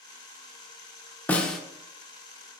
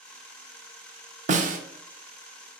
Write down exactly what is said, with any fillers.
(no speech)